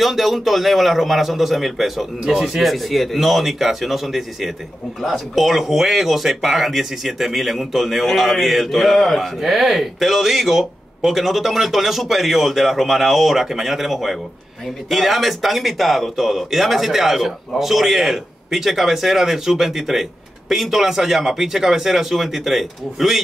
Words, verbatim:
de un torneo en la Romana son doce mil pesos. No, diecisiete. No, Nicasio, no son diecisiete. Un clásico. Por juego se pagan diecisiete mil en un torneo hey, abierto yeah, en la Romana. Hey. Te lo digo porque nosotros estamos en el torneo superior de la Romana ahora, que mañana tenemos juego. Y déjame, están invitados todos. Y déjame decirte algo. Suriel, piche cabecera del sub veintitrés. Pinto Lanzallama, pinche cabecera del sub veintitrés. Luis